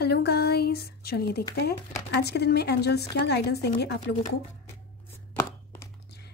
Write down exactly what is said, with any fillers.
Hello guys, चलिए देखते हैं आज के दिन में एंजल्स क्या गाइडेंस देंगे आप लोगों को।